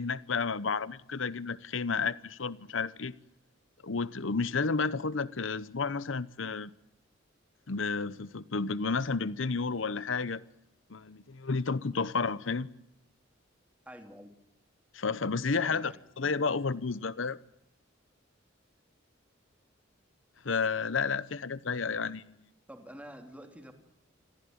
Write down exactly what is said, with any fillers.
هناك بقى بعربيته كده يجيب لك خيمه اكل شرب مش عارف ايه، وت... ومش لازم بقى تاخد لك اسبوع مثلا في ب... في... في... ب... مثلا ب مئتين يورو ولا حاجه. مئتين يورو دي انت ممكن توفرها، فاهم؟ ايوه ايوه ف... فبس دي حالات اقتصاديه بقى اوفر دوز بقى، فاهم؟ فلا لا في حاجات رايقه يعني. طب انا دلوقتي لو